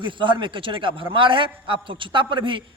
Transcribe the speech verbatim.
शहर में कचरे का भरमार है। आप स्वच्छता पर भी